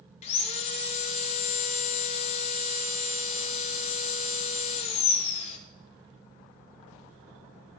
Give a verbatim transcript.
(no speech)